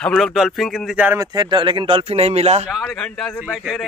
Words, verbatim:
हम लोग डॉल्फिन के इंतजार में थे लेकिन डॉल्फिन नहीं मिला। चार घंटा से बैठे रहे।